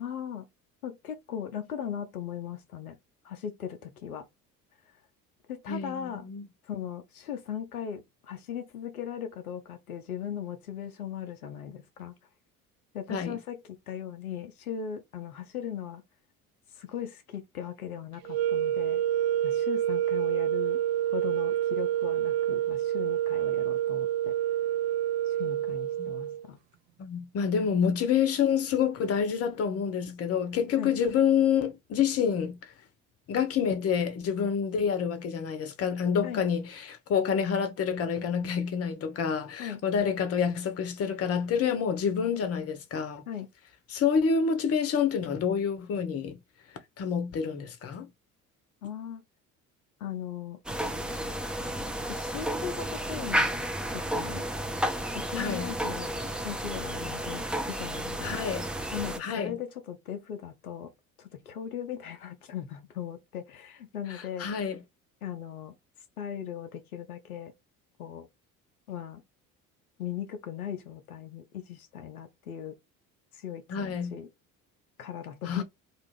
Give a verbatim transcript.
ああ、結構楽だなと思いましたね。走ってる時は。で、えただ、ー、その週さんかい走り続けられるかどうかっていう自分のモチベーションもあるじゃないですか。で、私ははい。さっき言ったように、週、あの、走るのはすごい好きってわけではなかったので、まあ、週さんかいもやるほどの気力はなく、まあ、週にかいはやろうと思って、週にかいにしてました。まあでもモチベーションすごく大事だと思うんですけど、結はい。局自分自身が決めて自分でやるわけじゃないですか。あのどはい。っかにこうお金払ってるから行かなきゃいけないとか、はい。もう誰かと約束してるからっていうよりはもう自分じゃないですか。はい。そういうモチベーションっていうのはどういうふうに保ってるんですか？ああ、あの、習慣化させるのがですね、お金はい。払うドキドキみたいなの好きじゃないですか。はい。なので、そはい。れでちょっとデブだと、ちょっと恐竜みたいになっちゃうなと思って、なので、はい。あの、スタイルをできるだけ、こう、まあ、醜くない状態に維持したいなっていう強い気持はい。ちからだと思う。